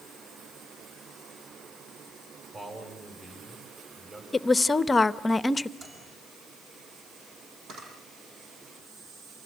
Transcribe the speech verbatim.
It was so dark when I entered.